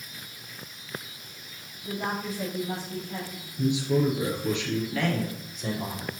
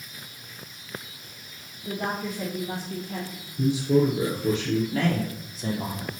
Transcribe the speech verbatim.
The doctor said he must be kept. Whose photograph was she? Mayor, said Bonner.